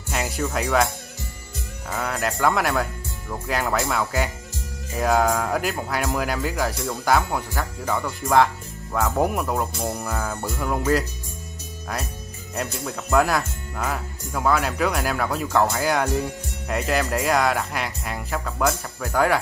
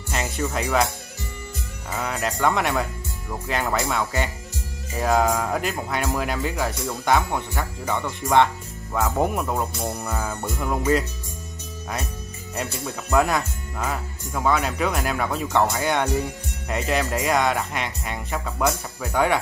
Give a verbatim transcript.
hàng siêu thị về. À, đẹp lắm anh em ơi. Ruột gan là bảy màu can. Thì uh, ét ét một hai năm mươi anh em biết là sử dụng tám con sò sắt chữ đỏ Toshiba và bốn con tụ lục nguồn uh, bự hơn lon bia. Đấy, em chuẩn bị cập bến ha. Đó, xin thông báo anh em trước, anh em nào có nhu cầu hãy uh, liên hệ cho em để uh, đặt hàng, hàng sắp cập bến, sắp về tới rồi.